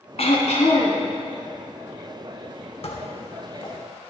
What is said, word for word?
(no speech)